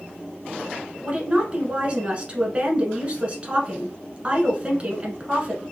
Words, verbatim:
Would it not be wise in us to abandon useless talking, idle thinking, and profit